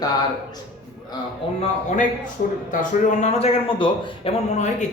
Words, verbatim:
তার অন্য অনেক তার শরীরের অন্যান্য জায়গার মধ্যে এমন মনে হয় কি